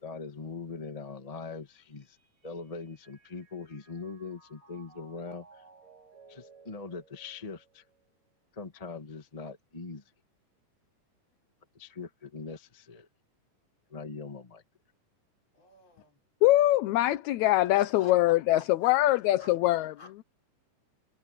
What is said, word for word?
God is moving in our lives. He's elevating some people. He's moving some things around. Just know that the shift sometimes is not easy, but the shift is necessary. And I yield my mic Woo, mighty God. That's a word. That's a word. That's a word.